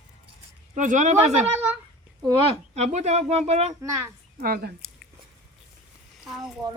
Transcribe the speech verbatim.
તો જો ને પાછા ઓવા આબુ તમે કોમ પર ના હા તને આવો